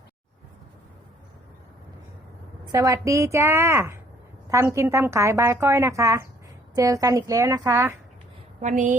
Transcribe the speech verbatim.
สวัสดีจ้าทำกินทำขายบายก้อยนะคะเจอกันอีกแล้วนะคะวันนี้